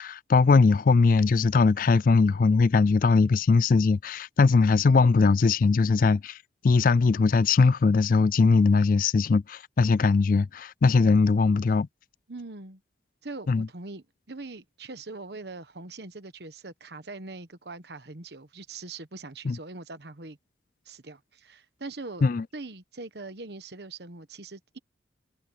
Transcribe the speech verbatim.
包括你后面就是到了开封以后，你会感觉到了一个新世界，但是你还是忘不了之前就是在第一张地图在清河的时候经历的那些事情、那些感觉、那些人，你都忘不掉。嗯，这个我嗯同意，因为确实我为了红线这个角色卡在那一个关卡很久，我就迟迟不想去嗯做，因为我知道他会死掉。但是我嗯对于这个燕云十六声，我其实一